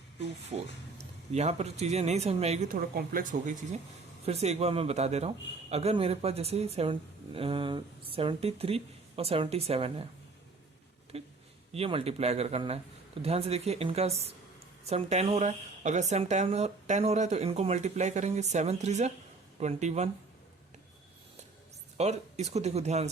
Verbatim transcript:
To four. यहाँ पर चीज़ें नहीं समझ में आएगी, थोड़ा कॉम्प्लेक्स हो गई चीज़ें। फिर से एक बार मैं बता दे रहा हूँ, अगर मेरे पास जैसे सेवन सेवेंटी थ्री और सेवेंटी सेवन है, ठीक, ये मल्टीप्लाई अगर करना है तो ध्यान से देखिए, इनका सम टेन हो रहा है। अगर सम टेन टेन हो रहा है तो इनको मल्टीप्लाई करेंगे, सेवन थ्री जा ट्वेंटी वन। और इसको देखो ध्यान से,